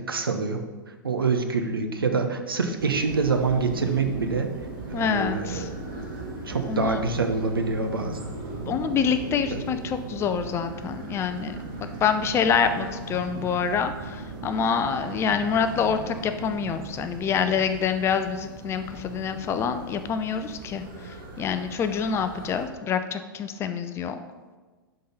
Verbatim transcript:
kısalıyor. O özgürlük ya da sırf eşinle zaman geçirmek bile evet. çok daha güzel olabiliyor bazen. Onu birlikte yürütmek çok zor zaten. Yani bak ben bir şeyler yapmak istiyorum bu ara. Ama yani Murat'la ortak yapamıyoruz. Hani bir yerlere gidelim, biraz müzik dinleyelim, kafa dinleyelim falan yapamıyoruz ki. Yani çocuğu ne yapacağız? Bırakacak kimsemiz yok.